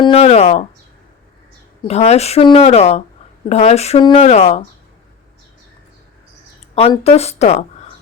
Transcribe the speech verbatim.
শূন্য র, ঢয় শূন্য র, ঢয় শূন্য র। অন্তস্থ